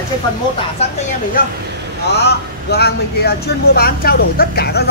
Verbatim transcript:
Trên phần mô tả sẵn cho anh em mình nhá. Đó, cửa hàng mình thì chuyên mua bán trao đổi tất cả các